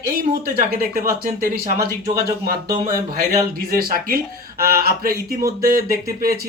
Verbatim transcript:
এই মুহূর্তে যাকে দেখতে পাচ্ছেন তিনি সামাজিক যোগাযোগ মাধ্যম ভাইরাল ডিজে শাকিল। আপনি ইতিমধ্যে দেখতে পেয়েছি